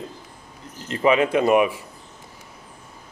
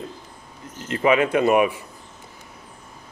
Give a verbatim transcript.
e quarenta e nove.